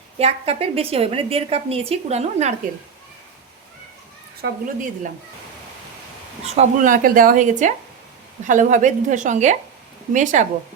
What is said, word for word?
এক কাপের বেশি হবে, মানে দেড় কাপ নিয়েছি কুড়ানো নারকেল। সবগুলো দিয়ে দিলাম। সবগুলো নারকেল দেওয়া হয়ে গেছে, ভালোভাবে দুধের সঙ্গে মেশাবো।